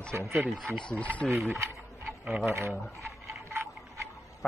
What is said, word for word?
前这里其实是呃